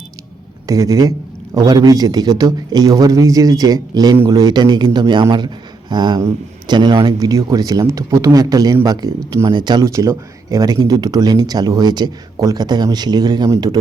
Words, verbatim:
ধীরে ধীরে ওভারব্রিজের দিকে। তো এই ওভারব্রিজের যে লেনগুলো, এটা নিয়ে কিন্তু আমি আমার চ্যানেলে অনেক ভিডিও করেছিলাম। তো প্রথমে একটা লেন বাকি মানে চালু ছিল, এবারে কিন্তু দুটো লেনই চালু হয়েছে। কলকাতাগামী শিলিগুড়িগামী দুটো